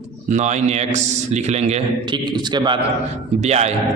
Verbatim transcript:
Nine x लिख लेंगे। ठीक, इसके बाद ब्याज